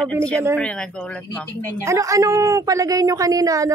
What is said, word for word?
Binigyan na. Nagulat, ma'am. Ano, anong palagay nyo kanina? Ano?